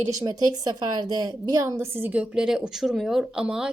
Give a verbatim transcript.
gelişme tek seferde bir anda sizi göklere uçurmuyor ama